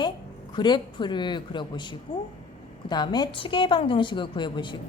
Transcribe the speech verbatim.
그래프를 그려보시고 그 다음에 추계 방정식을 구해보시고